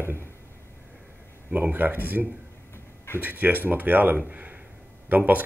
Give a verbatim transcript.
Maar om graag te zien, moet je het juiste materiaal hebben. Dan pas